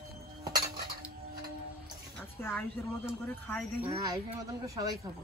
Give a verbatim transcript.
আজকে আয়ুষের মতন করে খাই দেখি। হ্যাঁ, আয়ুষের মতন করে সবাই খাবো।